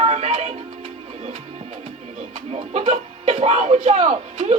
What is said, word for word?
Paramedic? What the f is wrong with y'all?